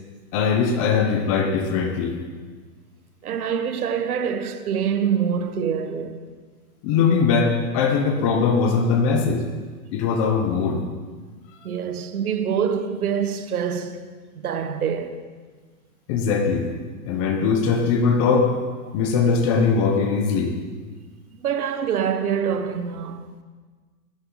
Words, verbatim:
and I wish I had replied differently. And I wish I had explained more clearly. Looking back, I think the problem wasn't the message, it was our mood. Yes, we both were stressed that day. Exactly. And when two stressed people talk, misunderstanding walk in easily. But I'm glad we are talking now.